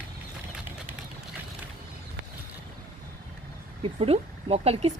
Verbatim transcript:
ఇప్పుడు మొక్కలకి